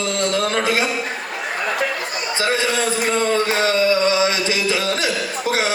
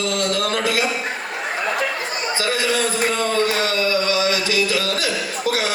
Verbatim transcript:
అన్నట్టుగా సర్వే